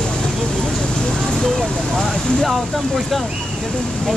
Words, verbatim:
Şimdi alttan boştan.